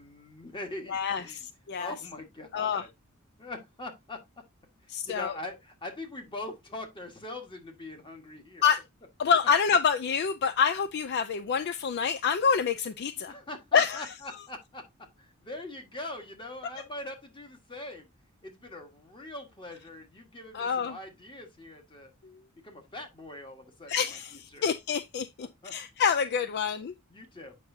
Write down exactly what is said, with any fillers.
amazing. Yes, yes. Oh my god. Oh. So you know, I, I think we both talked ourselves into being hungry here. I, well, I don't know about you, but I hope you have a wonderful night. I'm going to make some pizza. There you go. You know, I might have to do the same. It's been a real pleasure. You've given me oh. some ideas here to become a fat boy all of a sudden in my future. Have a good one. You too.